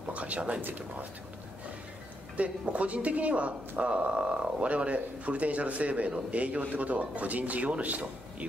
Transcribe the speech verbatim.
まあ、会社内について回すということで、で、まあ、個人的にはあ我々フルテンシャル生命の営業ということは個人事業主という